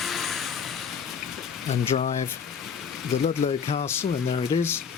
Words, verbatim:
and drive the Ludlow Castle, and there it is,